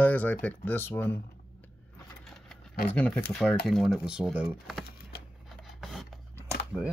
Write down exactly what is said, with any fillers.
Guys, I picked this one. I was going to pick the Fire King when it was sold out.